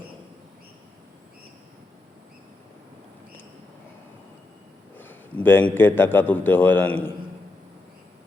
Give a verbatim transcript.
ব্যাংকে টাকা তুলতে হয়রানি।